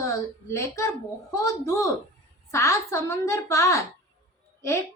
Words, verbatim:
लेकर बहुत दूर सात समंदर पार एक